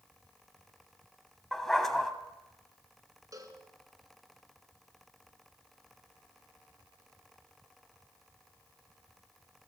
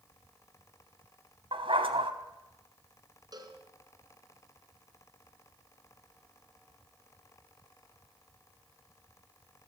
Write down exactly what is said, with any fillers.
(no speech)